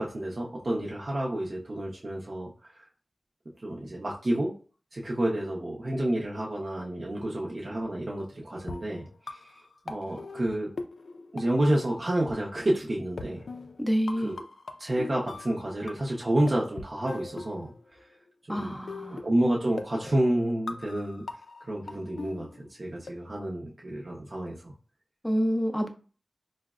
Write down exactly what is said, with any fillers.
같은 데서 어떤 일을 하라고 이제 돈을 주면서 좀 이제 맡기고 이제 그거에 대해서 뭐 행정 일을 하거나 아니면 연구적으로 일을 하거나 이런 것들이 과제인데 어 그 이제 연구실에서 하는 과제가 크게 두 개 있는데 네. 그 제가 맡은 과제를 사실 저 혼자 좀 다 하고 있어서 좀 아. 업무가 좀 과중되는 그런 부분도 있는 것 같아요. 제가 지금 하는 그런 상황에서. 어, 아,